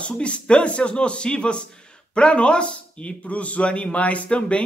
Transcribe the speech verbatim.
substâncias nocivas para nós e para os animais também.